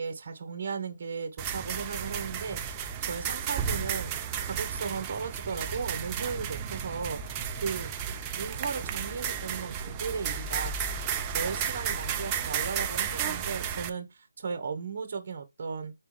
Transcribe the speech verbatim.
잘 정리하는 게 좋다고 생각을 하는데 저희 상사분은 가독성은 떨어지더라도 업무 효율이 높아서 그 문서를 정리해서 보는 그들의 일이다. 내 시간을 낭비하지 말라고 하시는데 저는 저의 업무적인 어떤